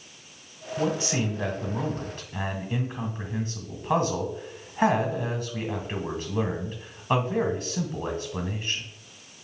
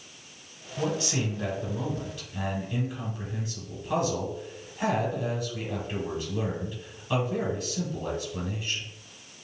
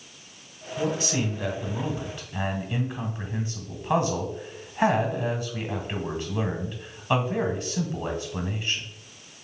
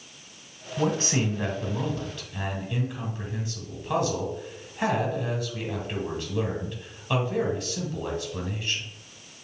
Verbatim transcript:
What seemed at the moment an incomprehensible puzzle had, as we afterwards learned, a very simple explanation.